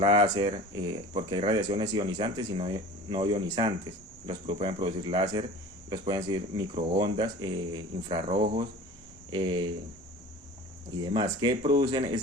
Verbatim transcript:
láser, eh, porque hay radiaciones ionizantes y no, no ionizantes. Los pueden producir láser, los pueden decir microondas, eh, infrarrojos eh, y demás. ¿Qué producen?